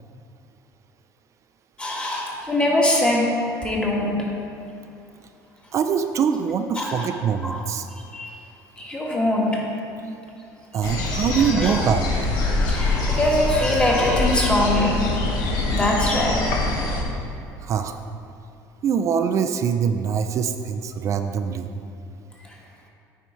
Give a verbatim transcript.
who never said they don't. I just don't want to forget moments. You won't, And how do you know that? because you feel everything strongly. That's right. Ha! You always see the nicest things randomly.